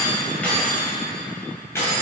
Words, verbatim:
(no speech)